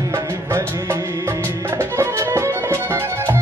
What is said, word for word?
भली।